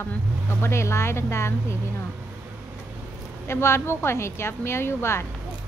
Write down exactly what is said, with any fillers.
กับบ่ได้ร้ายดังๆสิพี่น้องแต่บ้านพวกข่อยให้จับแมวอยู่บ้าน